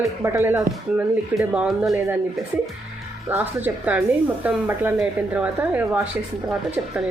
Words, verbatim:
బట్టలు ఎలా వస్తుందని లిక్విడ్ బాగుందో లేదా అని చెప్పేసి లాస్ట్లో చెప్తా అండి. మొత్తం బట్టలన్నీ అయిపోయిన తర్వాత వాష్ చేసిన తర్వాత చెప్తాను.